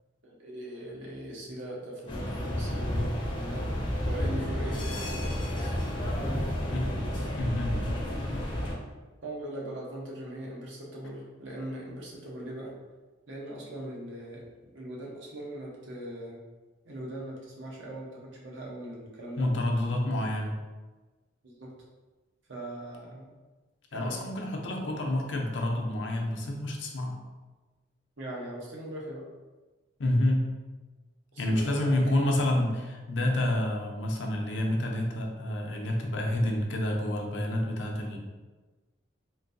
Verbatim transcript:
E le ispirata fotografia, اه والله بقى ادفانتج ان هي امبرسبتبل، لان امبرسبتبل ليه بقى؟ لان اصلا ال- الودان اصلا ما بت الودان ما بتسمعش قوي، ما بتاخدش بالها قوي من الكلام ده. مترددات معينة. بالظبط. ف يعني أصلا ممكن أحط لك ووتر مارك بتردد معين بس أنت مش هتسمعه. يعني على ستينوجرافي بقى. مهم. يعني مش لازم ستينوجرافي. يكون مثلا داتا، مثلا اللي هي ميتا داتا، آه، اللي هي بتبقى هيدن كده جوه البيانات بتاعت ال...